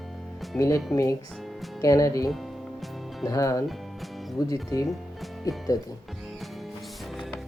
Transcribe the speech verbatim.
Millet mix, canary ধান, ভুজি তিল ইত্যাদি।